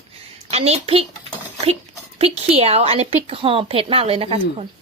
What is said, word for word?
อันนี้พริกพริกพริกเขียวอันนี้พริกหอมเผ็ดมากเลยนะคะทุกคน